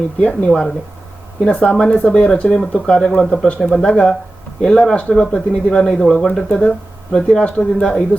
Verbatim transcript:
ನೀತಿಯ ನಿವಾರಣೆ. ಇನ್ನು ಸಾಮಾನ್ಯ ಸಭೆಯ ರಚನೆ ಮತ್ತು ಕಾರ್ಯಗಳು ಅಂತ ಪ್ರಶ್ನೆ ಬಂದಾಗ ಎಲ್ಲ ರಾಷ್ಟ್ರಗಳ ಪ್ರತಿನಿಧಿಗಳನ್ನು ಇದು ಒಳಗೊಂಡಿರ್ತದೆ. ಪ್ರತಿ ರಾಷ್ಟ್ರದಿಂದ ಐದು